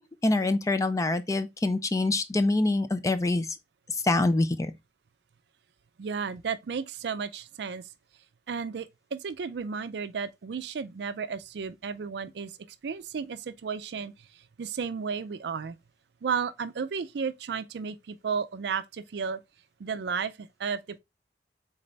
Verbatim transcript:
in our internal narrative can change the meaning of every s- sound we hear. Yeah, that makes so much sense. And it- it's a good reminder that we should never assume everyone is experiencing a situation the same way we are. While I'm over here trying to make people laugh to feel the life of the